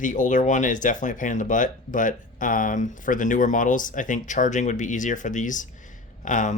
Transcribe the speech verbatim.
The older one is definitely a pain in the butt, but um, for the newer models, I think charging would be easier for these. Um,